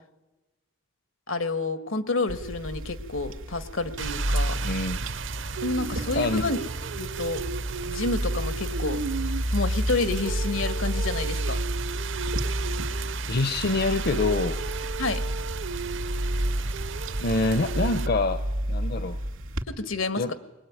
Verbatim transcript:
あれをコントロールするのに結構助かるというか、うん、なんかそういう部分で言うとジムとかも結構もう一人で必死にやる感じじゃないですか。必死にやるけど、はい、えー、な, なんかなんだろうちょっと違いますか。